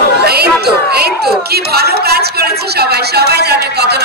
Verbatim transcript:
এই তো এই তো কি ভালো কাজ করেছে সবাই সবাই জানে কত